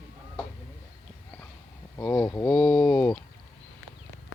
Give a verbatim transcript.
โอ้โห